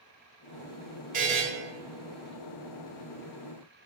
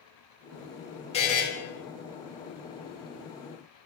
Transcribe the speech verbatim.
(no speech)